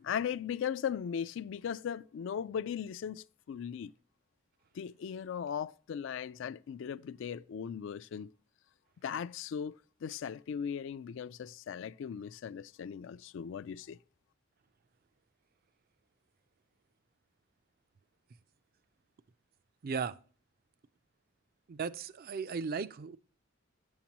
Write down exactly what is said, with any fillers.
and it becomes a messy because the nobody listens fully. They air off the lines and interrupt their own version. That's so the selective hearing becomes a selective misunderstanding also. What do you say? Yeah, that's I, I like